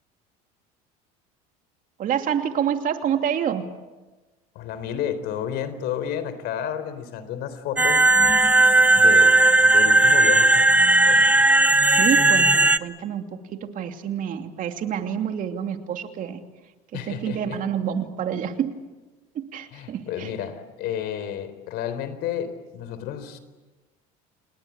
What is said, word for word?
Hola Santi, ¿cómo estás? ¿Cómo te ha ido? Hola Mile, ¿todo bien? ¿Todo bien? Acá organizando unas fotos de, del último viaje que hice con mi esposa. Sí, cuéntame, cuéntame un poquito para ver si me, para ver si me animo y le digo a mi esposo que, que este fin de semana nos vamos para allá. Pues mira, eh, realmente nosotros